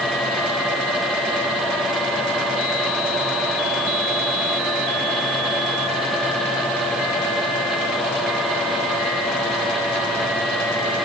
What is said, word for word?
(no speech)